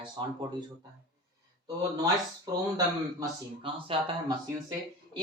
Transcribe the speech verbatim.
Sound produce होता है। तो नॉइस फ्रॉम द मशीन कहाँ से आता है? मशीन से।